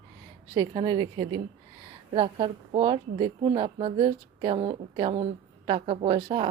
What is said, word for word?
সেখানে রেখে দিন। রাখার পর দেখুন আপনাদের কেমন কেমন টাকা পয়সা